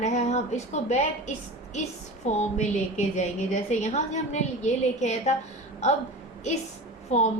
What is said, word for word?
है हम इसको बैक इस इस फॉर्म में लेके जाएंगे। जैसे यहाँ से हमने ये लेके आया था, अब इस फॉर्म